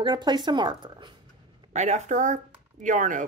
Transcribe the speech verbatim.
We're going to place a marker right after our yarn over.